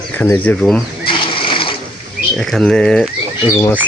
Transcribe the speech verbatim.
এখানে যে রুম, এখানে রুম আছে।